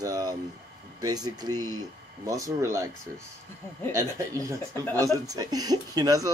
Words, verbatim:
Um, basically muscle relaxers, and you're not supposed to take. You're not supposed